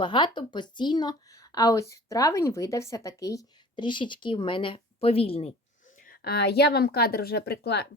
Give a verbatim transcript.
багато, постійно, а ось травень видався такий трішечки в мене повільний. Я вам кадр вже